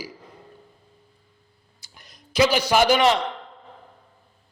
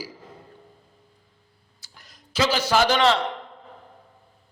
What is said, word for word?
जगत साधना